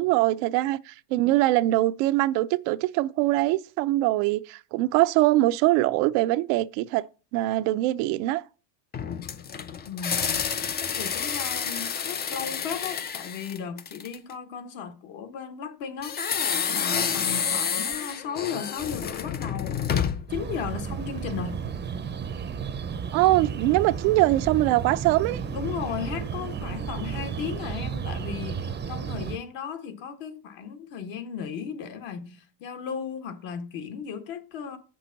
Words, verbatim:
Đúng rồi, thật ra hình như là lần đầu tiên ban tổ chức tổ chức trong khu đấy, xong rồi cũng có số một số lỗi về vấn đề kỹ thuật, à, đường dây điện á. Ừm. Thế thì cũng, a, mất công phết đấy, tại vì đợt chị đi coi concert của bên Blackpink á, là tầm khoảng sáu giờ, sáu giờ rưỡi bắt đầu, chín giờ là xong chương trình rồi. Ồ, nếu mà chín giờ thì xong là quá sớm ấy. Đúng rồi, hát có khoảng tầm hai tiếng à em, tại vì trong thời gian đó thì có cái khoảng thời gian nghỉ để mà giao lưu hoặc là chuyển giữa các, ơ